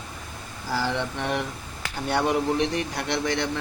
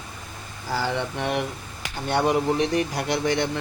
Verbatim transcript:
আর আপনার আমি আবারও বলে দিই, ঢাকার বাইরে আপনার